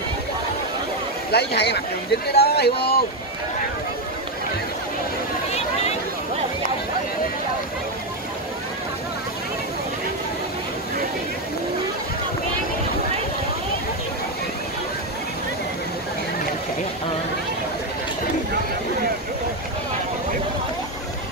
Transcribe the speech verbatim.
Lấy hai mặt đường dính cái đó, hiểu không? Trẻ ơi.